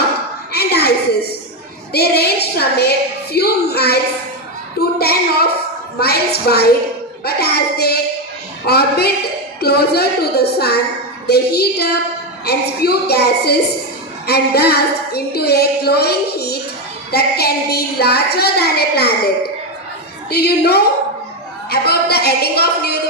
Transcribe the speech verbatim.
and ices. They range from a few miles to ten of miles wide, but as they orbit closer to the sun, they heat up and spew gases and dust into a glowing heat that can be larger than a planet. Do you know about the ending of New